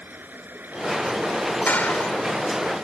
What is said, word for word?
(no speech)